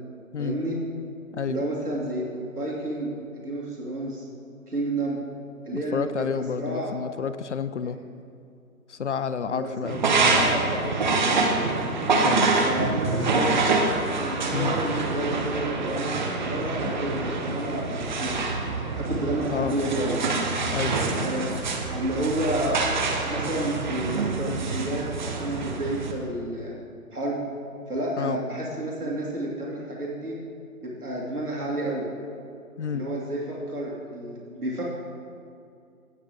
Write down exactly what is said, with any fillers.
مم. فاهمني؟ اللي ايوه، هو مثلا زي فايكنج، جيم اوف ثرونز، كينجدم، اللي هي اتفرجت عليهم برضو بس ما الصراع. اتفرجتش عليهم كلهم. صراع على اه العرش بقى صراع، والكلام ده. صراع بالنسبة لي هو هو أقرب للدراما الأجنبي. بحب الدراما اه، الأجنبية برضه. ايوه. آه، اللي هو مثلا الشخصيات مثلا ازاي يكسب الحرب. فلا اه. بحس مثلا الناس اللي بتعمل الحاجات دي بيبقى دماغها عالي قوي. اللي مم. هو ازاي يفكر ال- بيفكر